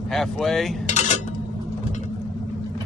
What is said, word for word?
halfway.